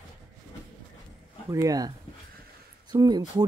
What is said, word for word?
보리야, 손미, 보리.